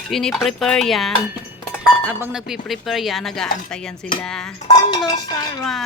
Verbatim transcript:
Pini-prepare yan. Habang nagpi-prepare yan, nag-aantayan sila. Hello, Sarah!